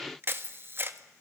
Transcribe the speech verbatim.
(no speech)